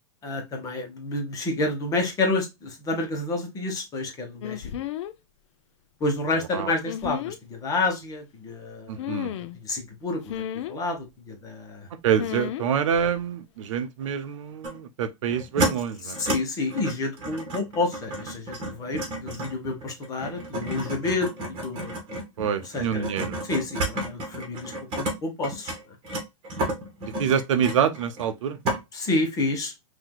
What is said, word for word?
Ah, também. Me- Mexi, quer do México, quer esse, da América Central, só tinha esses dois, que era do México. Uhum. Depois do resto era mais Uau. deste lado, mas Uhum. tinha da Ásia, tinha, Uhum. Hum. tinha Singapura, como já tinha Uhum. falado, tinha da. Ok, dizer, Uhum. então era hum, gente mesmo até de países bem longe, não é? Sim, sim, e gente com com posses, era essa gente que veio, porque eles vinham mesmo para estudar, tinham alojamento, tinham. Ou Pois, tinham seja, dinheiro, não é? sim, sim, eram de famílias com, com, com posses. Né? E fizeste amizades nessa altura? Sim, fiz.